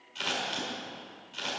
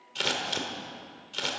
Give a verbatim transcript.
(no speech)